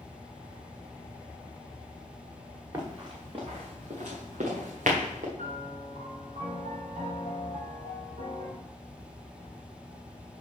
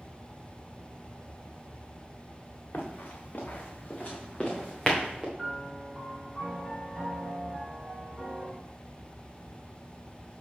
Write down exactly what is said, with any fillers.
(no speech)